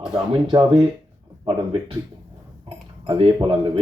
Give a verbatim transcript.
அது அமைஞ்சாவே படம் வெற்றி. அதே போல் அந்த